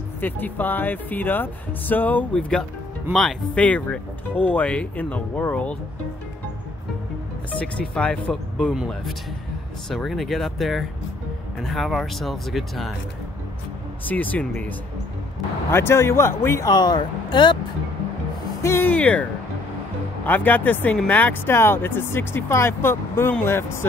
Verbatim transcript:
fifty-five feet up. So we've got my favorite toy in the world, a sixty-five foot boom lift. So we're gonna get up there and have ourselves a good time. See you soon, bees. I tell you what, we are up here. I've got this thing maxed out. It's a sixty-five foot boom lift. So